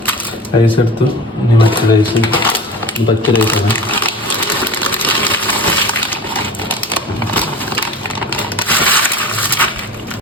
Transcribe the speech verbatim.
Rice എടുത്തു. ഇനി മറ്റു റൈസ്, പച്ച റൈസാണ്.